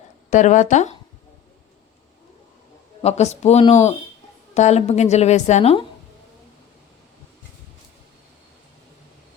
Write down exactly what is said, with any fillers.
తర్వాత ఒక స్పూను తాలింపు గింజలు వేసాను.